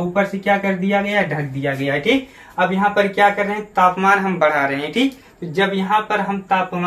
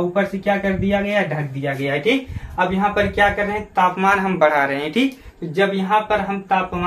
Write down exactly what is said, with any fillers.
ऊपर से क्या कर दिया गया, ढक दिया गया है। ठीक, अब यहाँ पर क्या कर रहे हैं, तापमान हम बढ़ा रहे हैं। ठीक, तो जब यहाँ पर हम तापमान